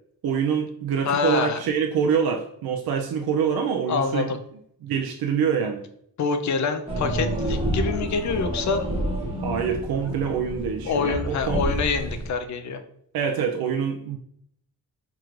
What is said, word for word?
Oyunun grafik olarak Ha, şeyini koruyorlar. Nostaljisini koruyorlar ama oyun sürekli anladım. geliştiriliyor yani. Bu gelen paket lig gibi mi geliyor yoksa Hayır, komple oyun değişiyor. Yani oyun o he, kom oyuna yenilikler geliyor? Evet evet, oyunun